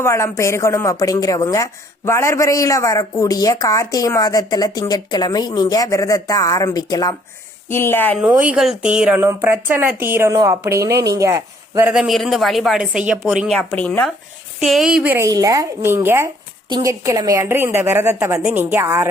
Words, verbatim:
வளம் பெருகணும் அப்படிங்கிறவங்க வளர்பிறையில வரக்கூடிய கார்த்திகை மாதத்துல திங்கட்கிழமை நீங்க விரதத்தை ஆரம்பிக்கலாம். இல்ல நோய்கள் தீரணும், பிரச்சனை தீரணும் அப்படின்னு நீங்க விரதம் இருந்து வழிபாடு செய்ய போறீங்க அப்படின்னா தேய்பிறையில நீங்க திங்கட்கிழமை அன்று இந்த விரதத்தை வந்து நீங்க ஆரம்பி